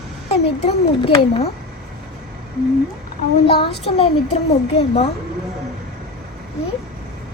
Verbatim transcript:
మేమిద్దరం ముగ్గేమా? అవును, లాస్ట్ మేమిద్దరం ముగ్గేమా?